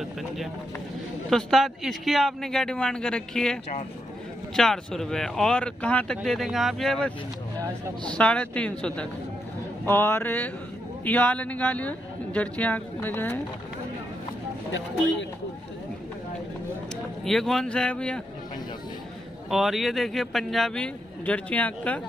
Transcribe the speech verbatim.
तो उस्ताद इसकी आपने क्या डिमांड कर रखी है? चार सौ रुपये। और कहाँ तक दे देंगे आप ये? बस साढ़े तीन सौ तक। और ये वाले निकालिए जर्सी आँख में जो है, ये कौन सा है भैया? और ये देखिए पंजाबी जर्सी आँख का